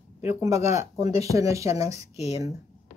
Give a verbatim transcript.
Pero kumbaga, conditioner siya ng skin.